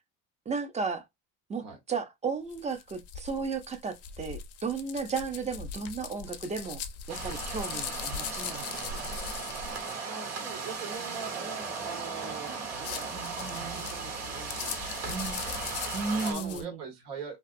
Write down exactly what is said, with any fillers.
なんか、もう、はい。じゃあ、音楽、そういう方って、どんなジャンルでも、どんな音楽でも、やっぱり興味をお持ちなんですか？あ、そう、やっぱいろんな音楽あの、いろんな音楽を楽しめるっていう。うあの、やっぱん。り、はや